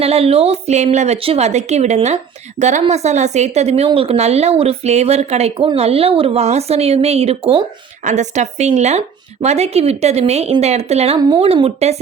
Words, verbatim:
நல்லா லோ ஃப்ளேமில் வச்சு வதக்கி விடுங்க. கரம் மசாலா சேர்த்ததுமே உங்களுக்கு நல்ல ஒரு ஃப்ளேவர் கிடைக்கும், நல்ல ஒரு வாசனையுமே இருக்கும் அந்த ஸ்டஃபிங்கில். வதக்கி விட்டதுமே இந்த இடத்துல நான் மூணு முட்டை